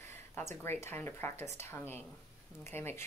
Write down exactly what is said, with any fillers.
That's a great time to practice tonguing. Okay, make sure